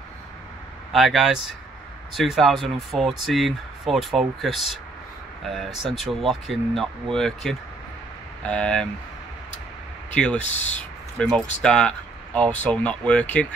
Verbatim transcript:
Hi guys, two thousand fourteen Ford Focus, uh, central locking not working, um, keyless remote start also not working.